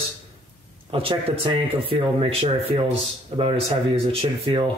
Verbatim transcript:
I'll check the tank, I'll feel, make sure it feels about as heavy as it should feel.